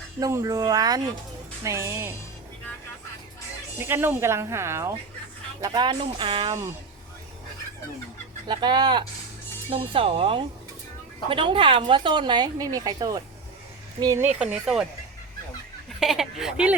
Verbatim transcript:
หนุ่มล้วนนี่นี่ก็หนุ่มกำลังหาวแล้วก็หนุ่มอามแล้วก็หนุ่มสองไม่ต้องถามว่าโสดไหมไม่มีใครโสดมีนี่คนนี้โสดที่